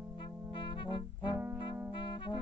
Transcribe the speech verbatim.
(no speech)